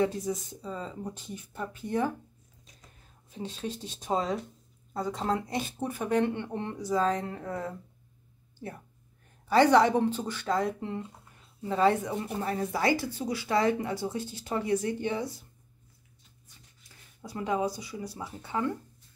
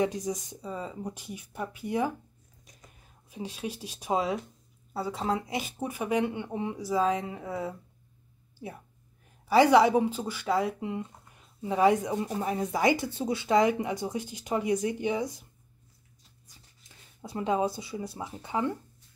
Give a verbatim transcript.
Dieses äh, Motivpapier finde ich richtig toll. Also kann man echt gut verwenden, um sein äh, ja, Reisealbum zu gestalten, um eine, Reise, um, um eine Seite zu gestalten. Also richtig toll, hier seht ihr es, was man daraus so Schönes machen kann.